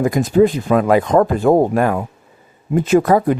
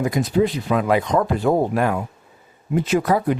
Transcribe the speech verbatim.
On the conspiracy front, like Harp is old now. Michio Kaku